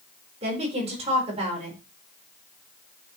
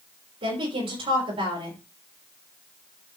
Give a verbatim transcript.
Then begin to talk about it.